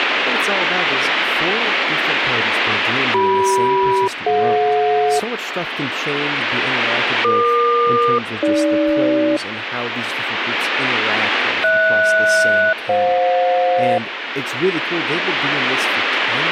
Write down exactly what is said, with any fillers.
What it's all about is four different parties play D and D in the same persistent world. So much stuff can change and be interacted with in terms of just the players and how these different groups interact with across the same canon. And it's really cool. They've been doing this for ten